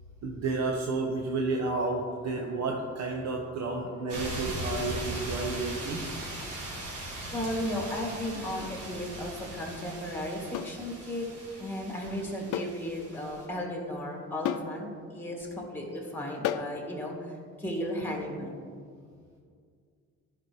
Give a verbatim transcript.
There are so visually out there. What kind of ground narratives are you enjoying lately? Well, you know, I've been on a bit of a contemporary fiction kick, and I recently read uh, Eleanor Oliphant is Completely Fine by, you know, Gail Hanneman.